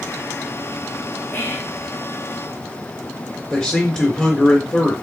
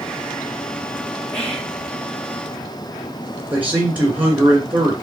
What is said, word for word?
They seem to hunger and thirst